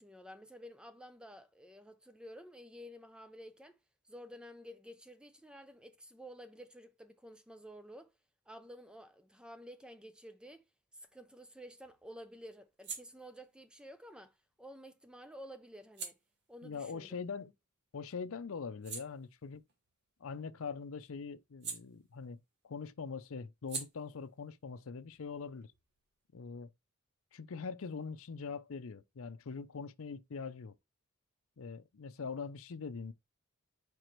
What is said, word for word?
düşünüyorlar. Mesela benim ablam da e, hatırlıyorum, e, yeğenime hamileyken zor dönem ge- geçirdiği için herhalde dedim etkisi bu olabilir. Çocukta bir konuşma zorluğu. Ablamın o hamileyken geçirdiği sıkıntılı süreçten olabilir. Yani kesin olacak diye bir şey yok ama olma ihtimali olabilir. Hani onu Ya o düşündüm. şeyden o şeyden de olabilir ya hani çocuk anne karnında şeyi e, hani konuşmaması doğduktan sonra konuşmaması sebebi şey olabilir. E, Çünkü herkes onun için cevap veriyor. Yani çocuğun konuşmaya ihtiyacı yok. E, mesela ona bir şey dedin.